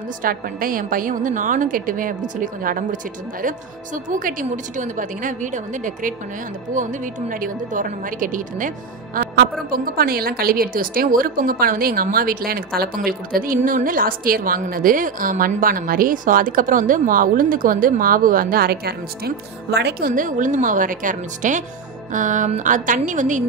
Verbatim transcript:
வந்து ஸ்டார்ட் பண்ணிட்டேன். என் பையன் வந்து நானும் கட்டுவேன் அப்படின்னு சொல்லி கொஞ்சம் அடம் பிடிச்சிட்டு இருந்தாரு. ஸோ பூ கட்டி முடிச்சுட்டு வந்து பார்த்தீங்கன்னா வீடை வந்து டெக்கரேட் பண்ணுவேன். அந்த பூவை வந்து வீட்டு முன்னாடி வந்து தோரணம் மாதிரி கட்டிகிட்டு இருந்தேன். அப்புறம் பொங்கப்பானை எல்லாம் கழுவி எடுத்து வச்சிட்டேன். ஒரு பொங்கப்பானை வந்து எங்கள் அம்மா வீட்டில் எனக்கு தலைப்பொங்கல் கொடுத்தது, இன்னொன்று லாஸ்ட் இயர் வாங்கினது மண்பானை மாதிரி. ஸோ அதுக்கப்புறம் வந்து மா உளுந்துக்கு வந்து மாவு வந்து அரைக்க ஆரம்பிச்சிட்டேன். வடைக்கு வந்து உளுந்து மாவு அரைக்க ஆரம்பிச்சிட்டேன். அது தண்ணி வந்து